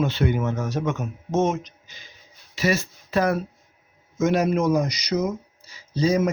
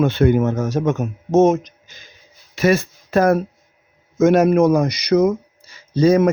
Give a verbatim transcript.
Bunu söyleyeyim arkadaşlar. Bakın bu testten önemli olan şu. L